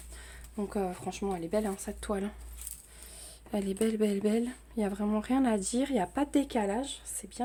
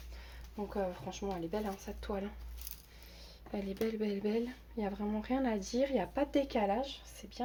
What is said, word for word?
Donc euh, franchement elle est belle hein, cette toile. Elle est belle, belle, belle. Il n'y a vraiment rien à dire. Il n'y a pas de décalage. C'est bien.